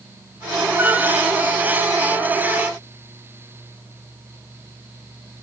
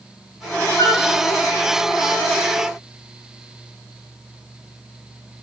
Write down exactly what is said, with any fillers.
(no speech)